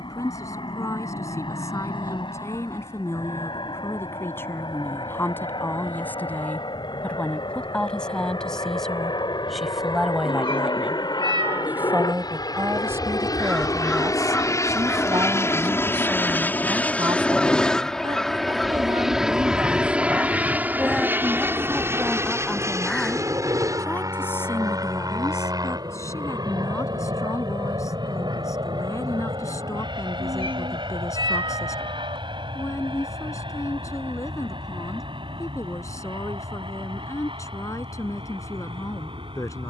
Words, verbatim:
The prince is surprised to see beside him a tame and familiar but pretty creature whom he had hunted all yesterday. But when he put out his hand to seize her, she fled away like lightning. He followed with all the speed he could, and thus, she flying in pursuing and halfway, where he never had grown up until now, tried to sing with the others, but she had not a strong voice and was glad enough to stop and visit with the biggest frog sister. When he first came to live in the pond, people were sorry for him and tried to make him feel at home.